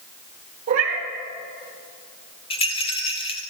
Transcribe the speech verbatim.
(no speech)